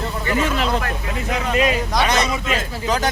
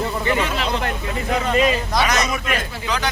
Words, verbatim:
ಬನ್ನಿ ಸರ್.